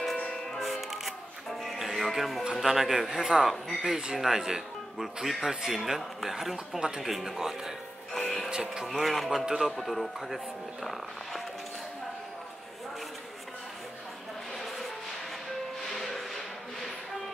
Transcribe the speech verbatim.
네, 여기는 뭐 간단하게 회사 홈페이지나 이제 뭘 구입할 수 있는 네, 할인 쿠폰 같은 게 있는 것 같아요. 네, 제품을 한번 뜯어보도록 하겠습니다.